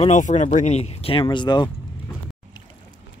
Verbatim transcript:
I don't know if we're gonna bring any cameras though.